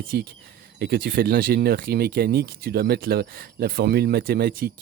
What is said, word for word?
et que tu fais de l'ingénierie mécanique, tu dois mettre la, la formule mathématique.